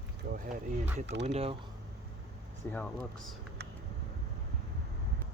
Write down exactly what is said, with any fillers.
Go ahead and hit the window, see how it looks.